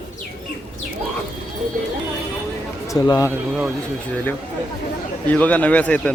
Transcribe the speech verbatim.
चला बघा अजून शिवशी झाली ही बघा नव्या आहेत